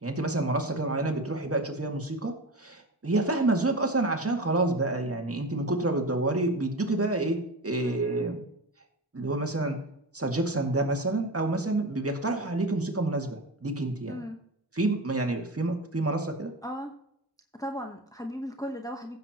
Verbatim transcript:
يعني أنتِ مثلًا منصة كده معيّنة بتروحي بقى تشوفيها موسيقى، هي فاهمة ذوقِك أصلًا عشان خلاص بقى يعني أنتِ من كتر ما بتدوّري بيدّوكِ بقى إيه، آآ اللي هو مثلًا suggestion ده مثلًا أو مثلًا ب بيقترحوا عليكِ موسيقى مناسبة ليكِ أنتِ يعني. إمم. في م يعني في م في منصة كده؟ آه، طبعًا حبيب الكل ده وحبيب